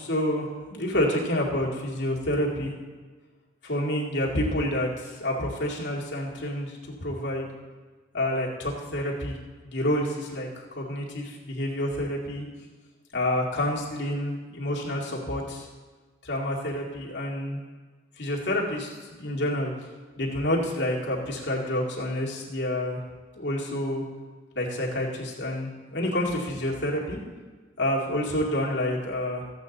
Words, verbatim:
So if you're talking about physiotherapy, for me, there are people that are professionals and trained to provide uh, like talk therapy. The roles is like cognitive behavioral therapy, uh, counseling, emotional support, trauma therapy, and physiotherapists in general. They do not like uh, prescribe drugs unless they are also like psychiatrists. And when it comes to physiotherapy, I've also done like uh,